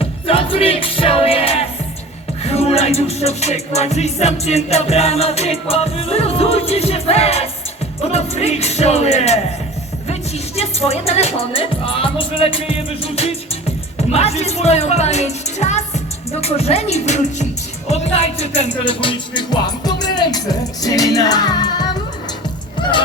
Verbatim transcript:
Co zwiększał jest? Hulaj duszo wściekła, dziś zamknięta brama piekła. Wyluzujcie się fest, bo to freak show jest. Wyciszcie swoje telefony. A może lepiej je wyrzucić? Macie swoją pamięć, czas do korzeni wrócić. Oddajcie ten telefoniczny chłam w dobre ręce, czyli nam.